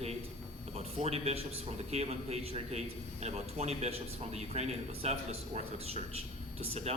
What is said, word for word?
about forty bishops from the Kievan Patriarchate, and about twenty bishops from the Ukrainian Autocephalous Orthodox Church to sit down